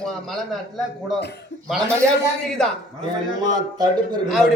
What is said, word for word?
மலை நாட்டுல கூட மலை மலையா தடுப்பு